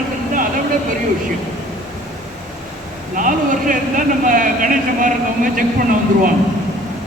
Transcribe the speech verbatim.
அதை விட பெரிய விஷயம். நாலு வருஷம் இருந்தால் நம்ம கணேச பாரதவங்க செக் பண்ண வந்துடுவாங்க.